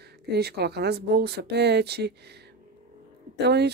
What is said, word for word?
que a gente coloca nas bolsas, pet. Então, a gente